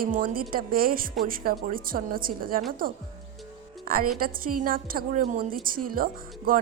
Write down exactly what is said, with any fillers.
এই মন্দিরটা বেশ পরিষ্কার পরিচ্ছন্ন ছিল জানো তো। আর এটা ত্রিনাথ ঠাকুরের মন্দির ছিল।